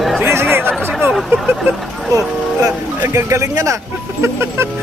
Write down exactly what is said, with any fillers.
Sige, sige, tapusin mo. Oh, ang galing niya na.